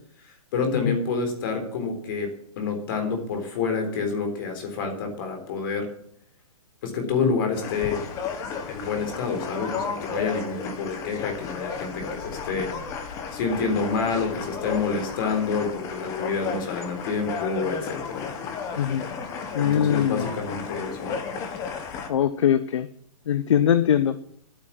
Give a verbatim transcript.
pero también puedo estar como que notando por fuera qué es lo que hace falta para poder, pues que todo el lugar esté en buen estado, ¿sabes? O sea, que no haya ningún tipo de queja, que no haya gente que se esté sintiendo mal o que se esté molestando porque las bebidas no salen a tiempo, etcétera. Entonces, Mm, básicamente eso. ok, ok. Entiendo, entiendo.